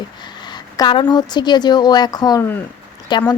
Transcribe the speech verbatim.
কারণ হচ্ছে গিয়ে যে ও এখন কেমন